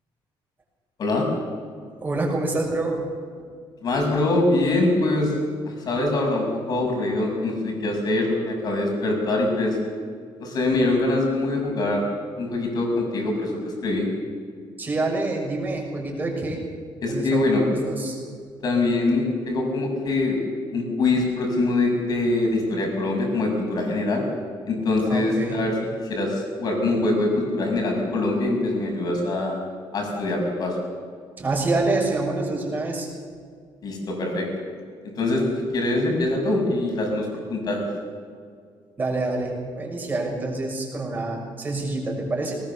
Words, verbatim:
Hola, Hola, ¿cómo estás, bro? ¿qué más, bro? Bien, pues, sabes, la verdad, un poco aburrido, no sé qué hacer, me acabé de despertar y pues, no sé, me dieron ganas como de jugar un jueguito contigo, por eso te escribí. Sí, dale, dime, ¿jueguito de qué? Es Pues que, está bueno, aburrido estos. también tengo como que un quiz próximo de, de, de historia de Colombia, como de cultura general, Ok. entonces, a ver si quisieras jugar como un juego de cultura general de Colombia y pues me ayudas a, a estudiar de paso. Ah, sí, dale, estudiamos los dos una vez. Listo, perfecto. Entonces, si quieres, empieza tú y la hacemos por puntajes. Dale, dale. Voy a iniciar entonces con una sencillita, ¿te parece?